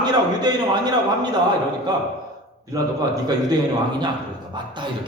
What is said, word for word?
왕이라고 유대인의 왕이라고 합니다. 이러니까 빌라도가 네가 유대인의 왕이냐? 그러니까 맞다 이렇게